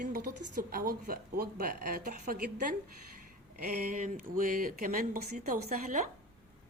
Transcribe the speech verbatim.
البطاطس تبقى وجبه وجبه تحفه جدا، وكمان بسيطه وسهله.